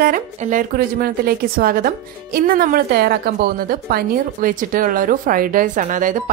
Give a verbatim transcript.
നമസ്കാരം, എല്ലാവർക്കും രുചിമണത്തിലേക്ക് സ്വാഗതം. ഇന്ന് നമ്മൾ തയ്യാറാക്കാൻ പോകുന്നത് പനീർ വെച്ചിട്ടുള്ള ഒരു ഫ്രൈഡ് റൈസ് ആണ്. അതായത്